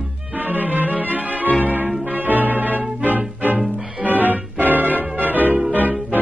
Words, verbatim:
(no speech)